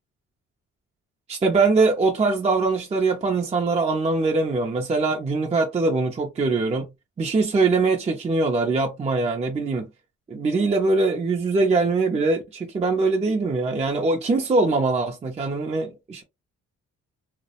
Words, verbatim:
İşte ben de o tarz davranışları yapan insanlara anlam veremiyorum. Mesela günlük hayatta da bunu çok görüyorum. Bir şey söylemeye çekiniyorlar, yapmaya, ne bileyim. Biriyle böyle yüz yüze gelmeye bile çekin. Ben böyle değilim ya. Yani o kimse olmamalı aslında kendimi.